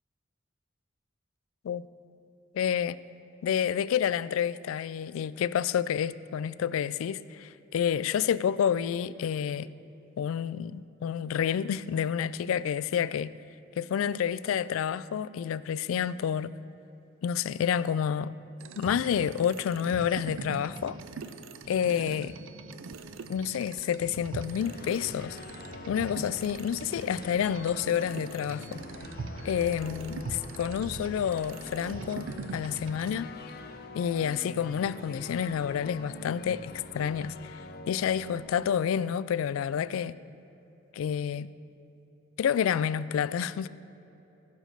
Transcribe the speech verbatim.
Oh. Eh, de, ¿de qué era la entrevista y, y qué pasó que es, con esto que decís? Eh, yo hace poco vi eh, un, un reel de una chica que decía que, que fue una entrevista de trabajo y le ofrecían por, no sé, eran como más de ocho o nueve horas de trabajo. eh, no sé, setecientos mil pesos, una cosa así, no sé si hasta eran doce horas de trabajo, eh, con un solo franco a la semana y así como unas condiciones laborales bastante extrañas. Y ella dijo, está todo bien, ¿no? Pero la verdad que, que creo que era menos plata.